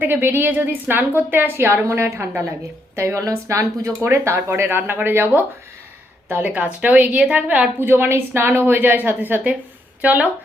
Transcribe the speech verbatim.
থেকে বেরিয়ে যদি স্নান করতে আসি আর মনে হয় ঠান্ডা লাগে, তাই বললাম স্নান পুজো করে তারপরে রান্নাঘরে যাব, তাহলে কাজটাও এগিয়ে থাকবে আর পুজো মানেই স্নানও হয়ে যায় সাথে সাথে। চলো